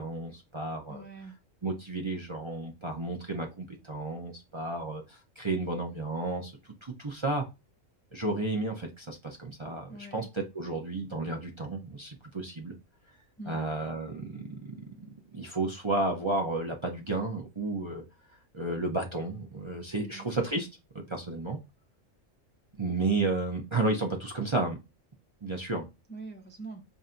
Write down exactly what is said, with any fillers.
compétences, par euh, Ouais. motiver les gens, par montrer ma compétence, par euh, créer une bonne ambiance, tout, tout, tout ça. J'aurais aimé en fait que ça se passe comme ça. Je Ouais. pense peut-être qu'aujourd'hui, dans l'air du temps, c'est plus possible. Mm. Euh, il faut soit avoir euh, l'appât du gain ou euh, euh, le bâton. Euh, c'est, je trouve ça triste, euh, personnellement. Mais euh, alors, ils sont pas tous comme ça, hein, bien sûr. Oui, heureusement.